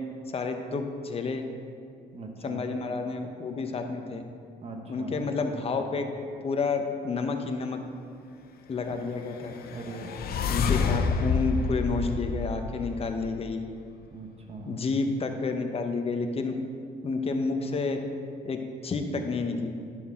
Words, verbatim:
सारे दुख झेले। अच्छा। संभाजी महाराज ने वो भी साथ में थे। अच्छा। उनके मतलब घाव पे पूरा नमक ही नमक लगा दिया गया था। अरे! उनके खून पूरे नोच लिए गए, आँखें निकाल ली गई, अच्छा। जीभ तक निकाल ली गई, लेकिन उनके मुख से एक चीख तक नहीं निकली।